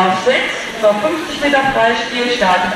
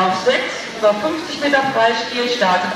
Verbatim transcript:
Auf sechs, vor fünfzig Meter Freispiel startet